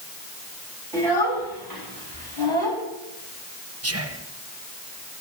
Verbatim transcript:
Hello? Huh? Jay.